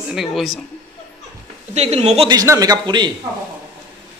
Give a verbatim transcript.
এনেকৈ বহিছোঁ এতিয়া একদিন মোকো দিছ না মেকআপ কৰি